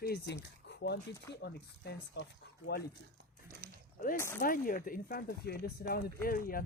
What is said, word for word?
increasing quantity on expense of quality. This vineyard in front of you in the surrounded area